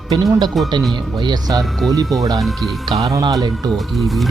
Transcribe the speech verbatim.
పెనుగొండ కోటని వైఎస్ఆర్ కూలిపోవడానికి కారణాలేంటో ఈ వీడియో